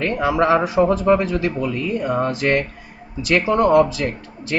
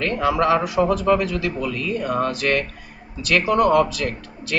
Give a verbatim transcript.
আমরা আরো সহজভাবে যদি বলি যে যে কোনো অবজেক্ট যে